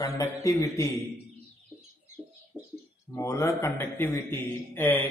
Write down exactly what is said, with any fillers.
conductivity, molar conductivity at